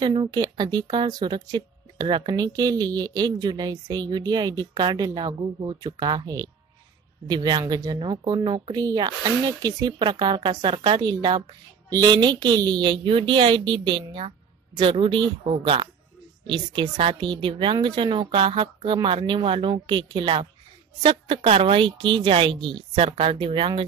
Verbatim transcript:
टनों के अधिकार सुरक्षित रखने के लिए एक जुलाई से यूडीआईडी कार्ड लागू हो चुका है। दिव्यांगजनों को नौकरी या अन्य किसी प्रकार का सरकारी लाभ लेने के लिए यूडीआईडी देना जरूरी होगा। इसके साथ ही दिव्यांगजनों का हक मारने वालों के खिलाफ सख्त कार्रवाई की जाएगी। सरकार दिव्यांग